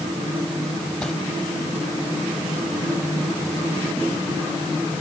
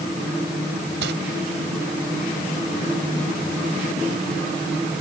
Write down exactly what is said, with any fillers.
(no speech)